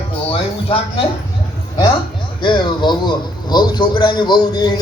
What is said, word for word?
એવું થાક ને હે કે બહુ બહુ છોકરાની બહુ